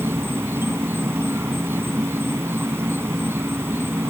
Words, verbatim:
(no speech)